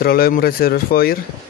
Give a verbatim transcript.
Trolleybus reservoir